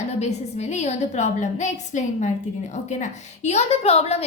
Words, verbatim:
ಅನ್ನೋ ಬೇಸಿಸ್ ಮೇಲೆ ಈ ಒಂದು ಪ್ರಾಬ್ಲಮ್ನ ಎಕ್ಸ್ಪ್ಲೈನ್ ಮಾಡ್ತಿದ್ದೀನಿ. ಓಕೆನಾ? ಈ ಒಂದು ಪ್ರಾಬ್ಲಮ್